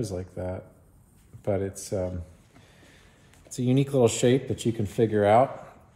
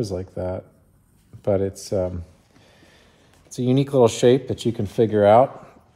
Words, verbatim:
like that, but it's um, it's a unique little shape that you can figure out.